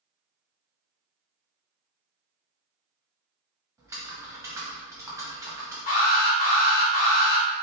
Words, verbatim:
(no speech)